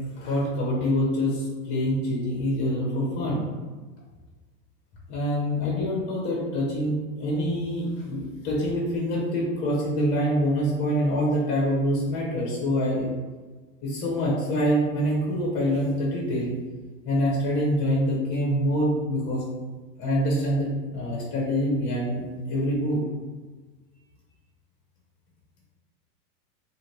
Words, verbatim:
thought kabaddi was just plain changing each other for fun. And I didn't know that touching any touching with fingertip, crossing the line, bonus point, and all the type of rules matter. So I it's so much. So I when I grew up, I learned the detail, and I started enjoying the game more because I understand the uh, strategy behind every move.